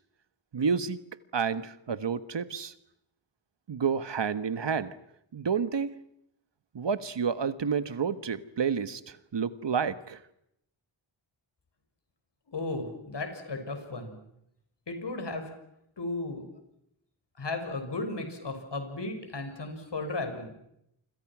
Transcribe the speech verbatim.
Music and road trips go hand in hand, don't they? What's your ultimate road trip playlist look like? Oh, that's a tough one. It would have to have a good mix of upbeat anthems for driving.